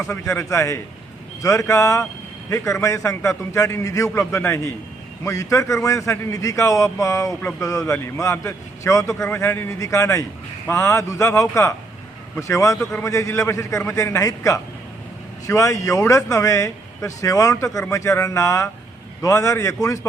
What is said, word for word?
असं विचारायचं आहे, जर का हे कर्मचारी सांगतात तुमच्यासाठी निधी उपलब्ध नाही, मग इतर कर्मचाऱ्यांसाठी निधी का उपलब्ध झाली, मग आमच्या सेवानिवृत्त कर्मचाऱ्यांसाठी निधी का नाही, मग हा दुजाभाव का, मग सेवानिवृत्त कर्मचारी जिल्हा परिषद कर्मचारी नाहीत का? शिवाय एवढंच नव्हे तर सेवानिवृत्त कर्मचाऱ्यांना दोन हजार एकोणीस